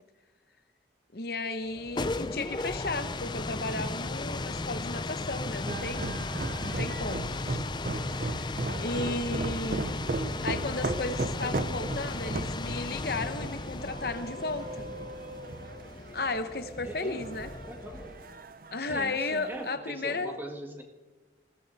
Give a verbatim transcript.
E aí eu tinha que fechar, porque eu trabalhava na escola de natação, né? Não tem, não tem como. E aí quando as coisas estavam voltando, eles me ligaram e me contrataram de volta. Ah, eu fiquei super feliz, né? Sim, Aí sim, é, a tem que ser primeira. alguma coisa assim.